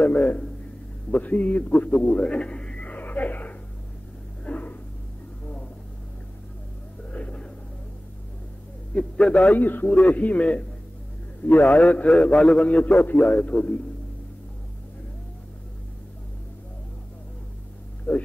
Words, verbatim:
में बसीत गुफ्तगू है। इब्तिदाई सूरे ही में ये आयत है, गालिबन ये चौथी आयत होगी।